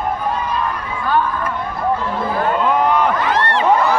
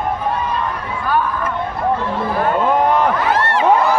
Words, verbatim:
(no speech)